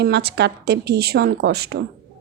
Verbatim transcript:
মাছ কাটতে ভীষণ কষ্ট।